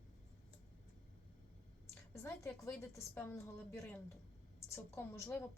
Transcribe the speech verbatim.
Ви знаєте, як вийдете з певного лабіринту. Цілком можливо